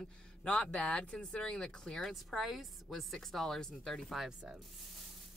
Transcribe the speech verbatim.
Not bad considering the clearance price was six dollars and thirty-five cents.